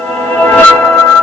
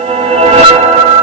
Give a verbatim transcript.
(no speech)